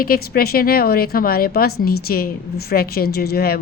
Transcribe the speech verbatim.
एक एक्सप्रेशन है और एक हमारे पास नीचे फ्रैक्शन जो जो है